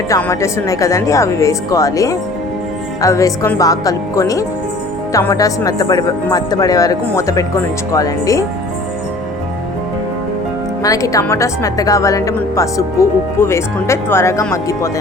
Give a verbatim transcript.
Tomatoes ఉన్నాయి కదండి, అవి వేసుకోవాలి. అవి వేసుకొని బాగా కలుపుకొని టమాటాస్ మెత్తబడి మెత్తబడే వరకు మూత పెట్టుకొని ఉంచుకోవాలండి. మనకి టమాటాస్ మెత్త కావాలంటే మనం పసుపు ఉప్పు వేసుకుంటే త్వరగా మగ్గిపోతాయి.